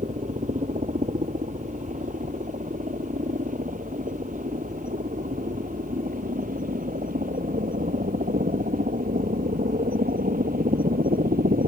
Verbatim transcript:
(no speech)